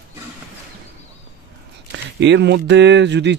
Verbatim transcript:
এর মধ্যে যদি